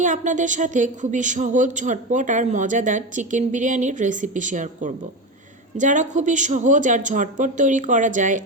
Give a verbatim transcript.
আপনাদের সাথে খুবই সহজ, ঝটপট আর মজাদার চিকেন বিরিয়ানির রেসিপি শেয়ার করব, যারা খুবই সহজ আর ঝটপট তৈরি করা যায়